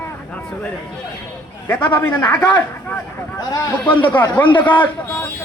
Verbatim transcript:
বেতা পাবি না, না কর, মুখ বন্ধ কর, বন্ধ কর।